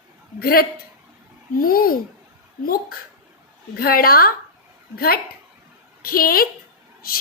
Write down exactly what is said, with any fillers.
घृत, मुंह, मुख, घड़ा, घट, खेत,